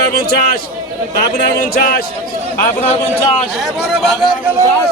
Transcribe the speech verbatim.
পঞ্চাশ, পাবনার পঞ্চাশ, পাবনার পঞ্চাশ, পাবনার পঞ্চাশ।